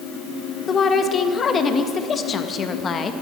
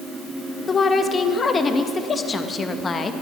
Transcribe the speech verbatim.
The water is getting hot and it makes the fish jump, she replied.